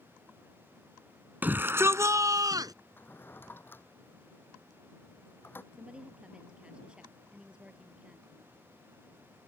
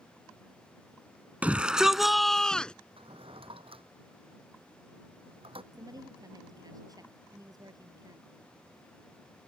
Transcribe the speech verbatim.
Come on! Somebody had come in and had to check, and he was working again.